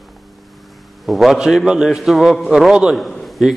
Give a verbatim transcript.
Обаче има нещо в рода. И